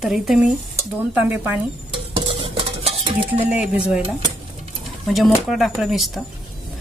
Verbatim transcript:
तर इथे मी दोन तांबे पाणी घेतलेले आहे भिजवायला, म्हणजे मोकळं ढाकळं भिजतं.